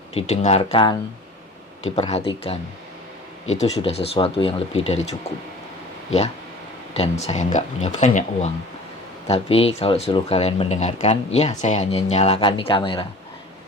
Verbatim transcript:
didengarkan, diperhatikan. Itu sudah sesuatu yang lebih dari cukup, ya. Dan saya nggak punya banyak uang. Tapi kalau suruh kalian mendengarkan, ya saya hanya nyalakan nih kamera.